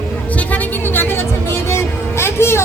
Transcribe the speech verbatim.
সেখানে কিন্তু দেখা যাচ্ছে মেয়েদের একই